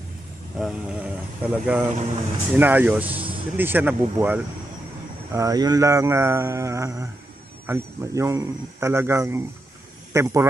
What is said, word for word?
uh, talagang inayos, hindi siya nabubuwal. Uh, yun lang uh, yung talagang temporary